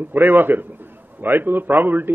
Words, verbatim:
குறைவாக இருக்கும். வாய்ப்பு ப்ராபபிலிட்டி